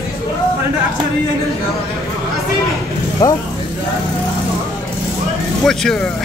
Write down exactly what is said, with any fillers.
ها؟ واش